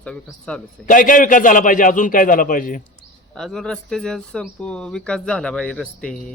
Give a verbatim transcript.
विकास चालूच आहे. काय काय विकास झाला पाहिजे, अजून काय झाला पाहिजे? अजून रस्त्याचा संपू विकास झाला पाहिजे. रस्ते